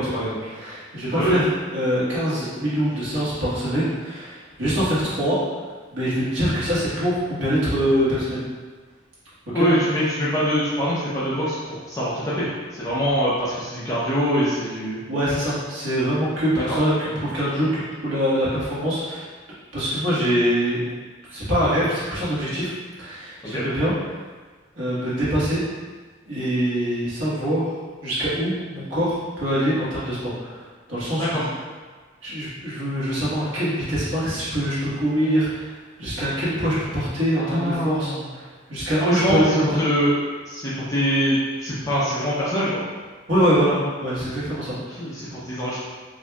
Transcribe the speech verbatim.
Je vais pas faire euh, quinze millions de séances par semaine, je vais juste en faire trois, mais je vais me dire que ça c'est pour mon bien-être euh, personnel. Okay. Oui, je fais, je fais pas de, je, par exemple, je fais pas de boxe pour savoir te taper. C'est vraiment euh, parce que c'est du cardio et c'est du... Ouais, c'est ça. C'est vraiment que pour, que pour le cardio, que pour la, la performance. Parce que moi, j'ai... C'est pas un rêve, c'est plus un objectif. Okay. J'aimerais bien euh, me dépasser et savoir jusqu'à où mon corps peut aller en termes de sport. Dans le sens où je, je, je veux savoir à quelle vitesse max je peux, je peux courir, jusqu'à quel poids je peux porter en termes de force. Jusqu'à un jour, c'est pour tes... C'est vraiment personnel, quoi. Ouais, ouais, ouais, ouais, c'est exactement ça. C'est pour tes enjeux.